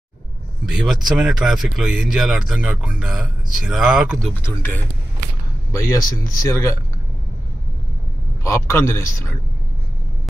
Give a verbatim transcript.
భీభత్సమైన ట్రాఫిక్లో ఏం చేయాలో అర్థం కాకుండా చిరాకు దుబ్బుతుంటే భయ్యా సిన్సియర్గా పాప్కార్న్ తినేస్తున్నాడు.